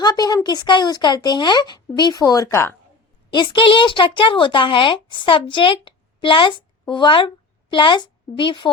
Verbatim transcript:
यहाँ पे हम किसका यूज करते हैं, बिफोर का। इसके लिए स्ट्रक्चर होता है subject plus verb plus before